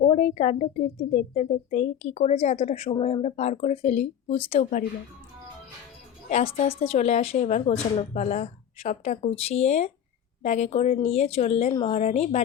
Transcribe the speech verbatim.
ওর এই কাণ্ড কীর্তি দেখতে দেখতেই কী করে যে এতটা সময় আমরা পার করে ফেলি বুঝতেও পারি না। আস্তে আস্তে চলে আসে এবার গোছানোর পালা। সবটা গুছিয়ে ব্যাগে করে নিয়ে চললেন মহারানী বাড়ি।